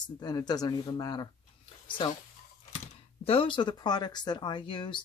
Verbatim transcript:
then it doesn't even matter. So those are the products that I use.